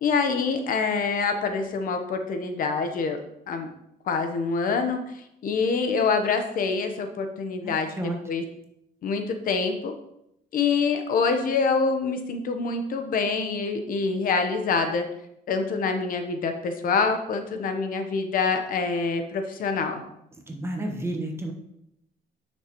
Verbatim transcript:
E aí, eh, apareceu uma oportunidade há quase um ano, e eu abracei essa Ai, oportunidade que depois ótimo. muito tempo, e hoje eu me sinto muito bem e e realizada, tanto na minha vida pessoal quanto na minha vida, eh, profissional. Que maravilha, que